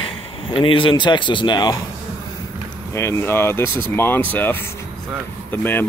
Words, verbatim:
And he's in Texas now. And uh, this is Monsef, the man